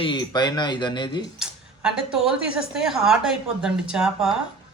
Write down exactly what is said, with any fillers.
ఈ పైన ఇది అనేది అంటే తోలు తీసేస్తే హార్డ్ అయిపోద్దండి చేప.